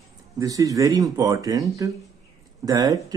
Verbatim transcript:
this is very important that